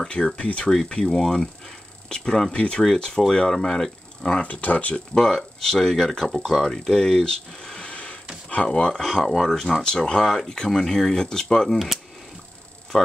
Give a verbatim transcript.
here, P three, P one. Just put on P three, it's fully automatic. I don't have to touch it. But say you got a couple cloudy days, hot, wa hot water's not so hot, you come in here, you hit this button,